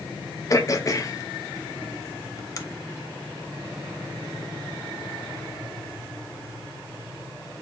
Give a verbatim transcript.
(no speech)